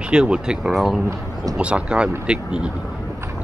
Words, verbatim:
Here will take around, from Osaka, we take the